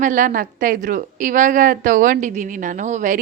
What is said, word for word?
ಎಲ್ಲ ನಗ್ತಾ ಇದ್ರು. ಇವಾಗ ತಗೊಂಡಿದ್ದೀನಿ ನಾನು ವೆರಿ